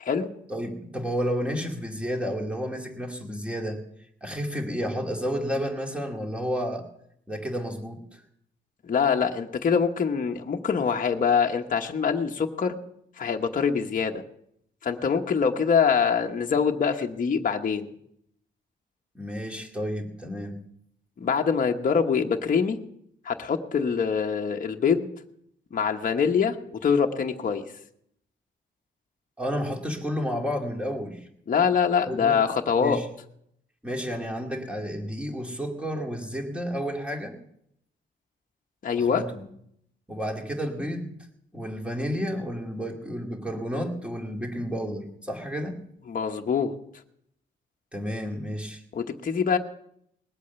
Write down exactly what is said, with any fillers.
حلو. طيب، طب هو لو ناشف بزيادة او اللي هو ماسك نفسه بزيادة، اخف بايه؟ احط ازود لبن مثلا، ولا هو ده كده مظبوط؟ لا لا، انت كده ممكن ممكن هو هيبقى، انت عشان مقلل سكر فهيبقى طري بزيادة. فانت ممكن لو كده نزود بقى في الدقيق بعدين. ماشي، طيب تمام. بعد ما يتضرب ويبقى كريمي، هتحط ال- البيض مع الفانيليا وتضرب تاني كويس. اه، انا ما احطش كله مع بعض من الاول؟ لا لا لا، ده اضرب، خطوات. ماشي. ماشي، يعني عندك الدقيق والسكر والزبدة اول حاجة، ايوه. اخلطهم. وبعد كده البيض والفانيليا والبيك- والبيكربونات والبيكنج باودر، صح كده؟ مظبوط. تمام، ماشي. وتبتدي بقى